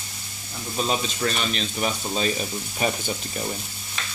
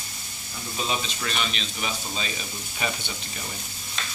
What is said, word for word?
And the beloved spring onions, but that's for later, but the peppers have to go in.